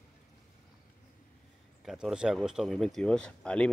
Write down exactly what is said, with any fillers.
catorce de agosto de dos mil veintidós, Ali